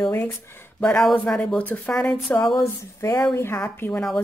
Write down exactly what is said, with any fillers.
wigs, but I was not able to find it. So I was very happy when I was